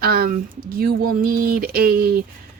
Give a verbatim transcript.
Um, you will need a